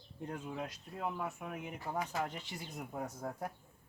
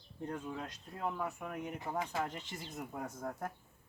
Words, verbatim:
biraz uğraştırıyor. Ondan sonra geri kalan sadece çizik zımparası zaten.